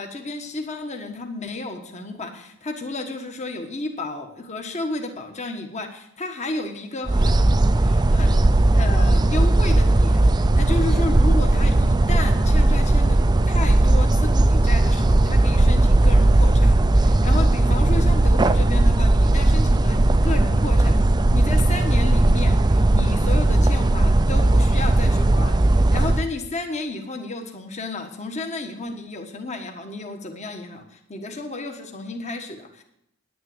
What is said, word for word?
这边西方的人他没有存款，他除了就是说有医保和社会的保障以外，他还有一个很很呃优惠的点，那就是说如果他一旦欠债欠的太多，资不抵债的时候，他可以申请个人破产。然后比方说像德国这边的话，你一旦申请了个人破产，你在三年里面你所有的欠款都不需要再去还，然后等你三年以后你又重生了，重生了以后你有存款也好，你有怎么样也好，你的生活又是重新开始的。